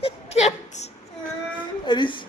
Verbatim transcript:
cat. And he's